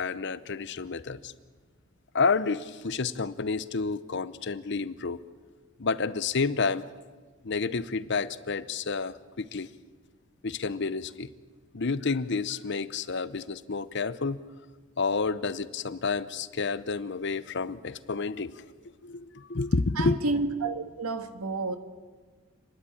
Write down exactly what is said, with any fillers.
and uh, traditional methods. And it pushes companies to constantly improve. But at the same time, negative feedback spreads uh, quickly, which can be risky. Do you think this makes uh, business more careful, or does it sometimes scare them away from experimenting? I think a little of both.